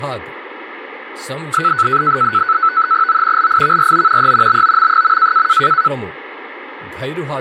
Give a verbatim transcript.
ભાગ સમછે ઝેરુબંડી થેમ્સુ અને નદી ક્ષેત્રము,